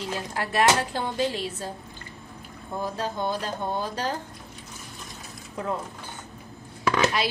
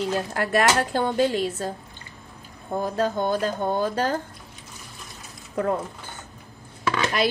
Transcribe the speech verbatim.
Agarra que é uma beleza. Roda, roda, roda. Pronto. Aí